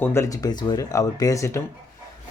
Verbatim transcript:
கொந்தளித்து பேசுவார். அவர் பேசட்டும்.